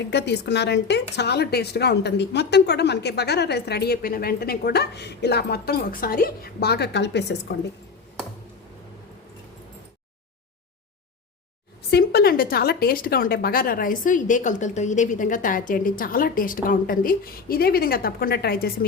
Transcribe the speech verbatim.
సరిగ్గా తీసుకున్నారంటే చాలా టేస్ట్గా ఉంటుంది. మొత్తం కూడా మనకి బగారా రైస్ రెడీ అయిపోయిన వెంటనే కూడా ఇలా మొత్తం ఒకసారి బాగా కలిపేసేసుకోండి. సింపుల్ అండ్ చాలా టేస్ట్గా ఉండే బగారా రైస్ ఇదే కొలతలతో ఇదే విధంగా తయారు చేయండి. చాలా టేస్ట్గా ఉంటుంది. ఇదే విధంగా తప్పకుండా ట్రై చేసి